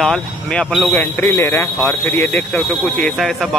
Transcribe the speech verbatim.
फिलहाल में अपन लोग एंट्री ले रहे हैं और फिर ये देख सकते हो कुछ ऐसा ऐसा